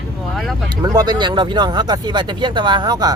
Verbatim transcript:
มันบ่เป็นหยังดอกพี่น้องเฮาก็สิไว้แต่เพียงแต่ว่าเฮาก็